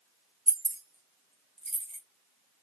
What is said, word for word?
(no speech)